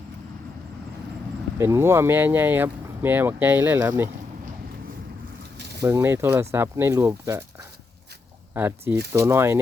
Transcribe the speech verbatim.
เป็นงัวแม่ใหญ่ครับแม่บักใหญ่เลยเหรอครับนี่เบิ่งในโทรศัพท์ในรูปก็อาจสีตัวน้อย